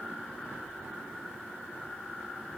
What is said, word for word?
(no speech)